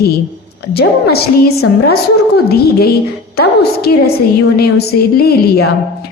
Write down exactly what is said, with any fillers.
जब मछली सम्रासुर को दी गई तब उसके रसोइयों ने उसे ले लिया।